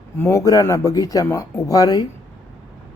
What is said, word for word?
મોગરાના બગીચામાં ઊભા રહી